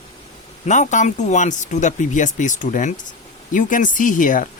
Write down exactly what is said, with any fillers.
Now come to once to the previous page students. You can see here